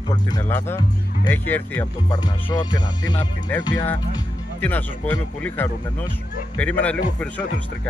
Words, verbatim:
όλη την Ελλάδα. Έχει έρθει από τον Παρνασσό, από την Αθήνα, από την Εύβοια. Τι να σας πω, είμαι πολύ χαρούμενος. Περίμενα λίγο περισσότερους τρικάλες.